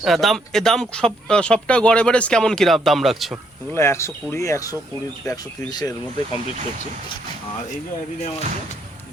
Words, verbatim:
দাম এ দাম সব সবটা গড় এভারেজ কেমন কি দাম রাখছো? এগুলো একশো কুড়ি একশো কুড়ি একশো তিরিশের মধ্যে কমপ্লিট করছি। আর এই যে অ্যাডিনিয়াম আছে